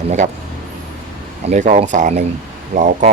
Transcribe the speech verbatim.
เห็นไหมครับอันนี้ก็องศาหนึ่งเราก็